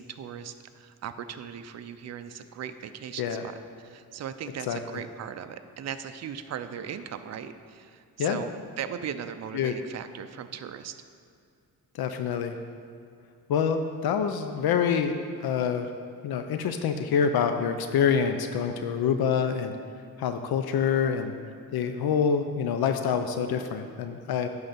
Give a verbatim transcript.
tourist opportunity for you here, and it's a great vacation spot. Yeah, So I think that's a exactly. great part of it, and that's a huge part of their income, right? So Yeah, that would be another motivating you factor from tourists. definitely. Well, that was very, uh, you know, interesting to hear about your experience going to Aruba and how the culture and the whole, you know, lifestyle was so different. And I